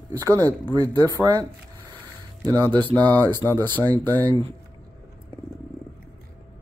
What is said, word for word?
It's gonna read different. You know, there's no, it's not the same thing.